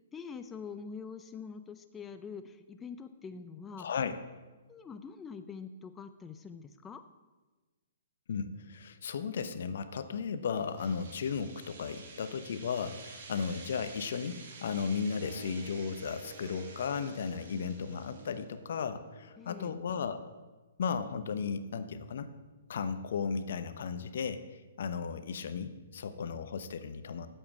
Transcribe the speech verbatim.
で、そう催し物としてやるイベントっていうのは、はい。にはどんなイベントがあったりするんですか？うん。そうですね。まあ、例えば、あの、中国とか行った時は、あの、じゃあ一緒に、あの、みんなで水餃子作ろうかみたいなイベントがあったりとか、えあえ。とは、まあ、本当にに、んていうのかな、観光みたいな感じで、あの、一緒にそこのホステルに泊まっ